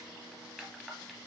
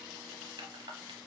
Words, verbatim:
(no speech)